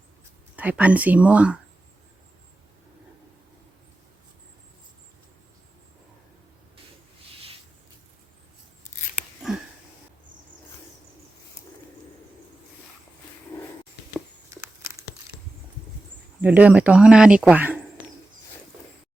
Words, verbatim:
สายพันธุ์สีม่วงเดี๋ยวเดินไปตรงข้างหน้าดีกว่า